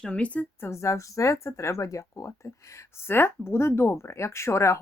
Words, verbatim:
Щомісяця за все це треба дякувати. Все буде добре, якщо реагувати.